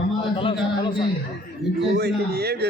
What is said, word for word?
ఏం